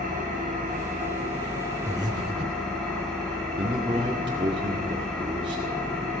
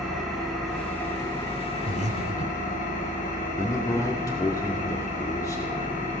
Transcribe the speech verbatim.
Then the bride told him the whole story.